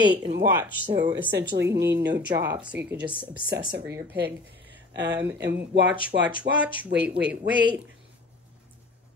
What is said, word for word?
and watch. So essentially you need no job, so you could just obsess over your pig. Um, and watch, watch, watch, wait, wait, wait.